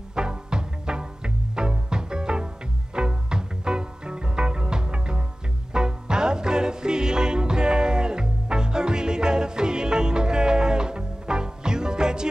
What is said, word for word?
I've got a feeling, girl, I really got a feeling, girl, you've got your